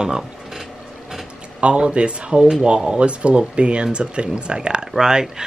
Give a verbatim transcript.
I don't know. All of this whole wall is full of bins of things I got, right?